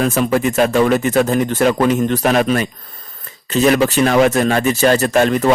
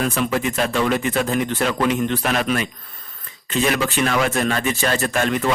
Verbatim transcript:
संपत्तीचा, दौलतीचा धनी दुसरा कोणी हिंदुस्थानात नाही. खिजल बक्षी नावाचं नादिर शहाच्या तालमीत